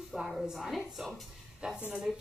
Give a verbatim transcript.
flowers on it. So that's another